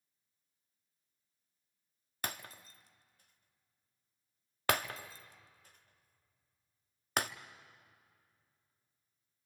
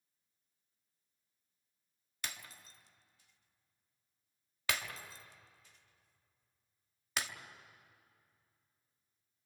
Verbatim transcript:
(no speech)